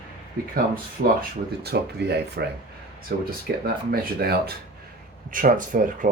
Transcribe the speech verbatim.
becomes flush with the top of the A-frame. So we'll just get that measured out and transferred across.